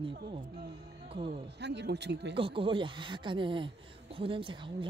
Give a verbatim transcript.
아니고 음. 그 향기로울 정도예요. 그, 그 약간의 그 냄새가 올라.